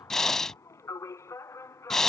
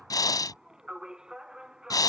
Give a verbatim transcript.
Await further instructions.